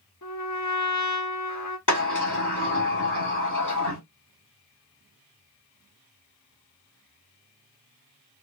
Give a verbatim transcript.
(no speech)